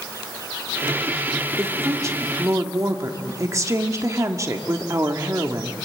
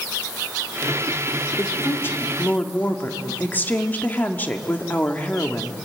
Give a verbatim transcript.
The French Lord Warburton exchanged a handshake with our heroine.